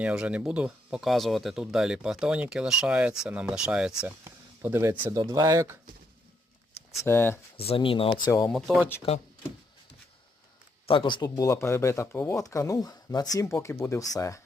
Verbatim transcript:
Я вже не буду показувати. Тут далі патроніки лишаються. Нам лишається подивитися до дверок. Це заміна оцього моточка. Також тут була перебита проводка. Ну, на цім поки буде все.